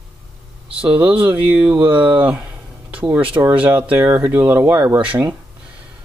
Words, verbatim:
So those of you uh, tool restorers out there who do a lot of wire brushing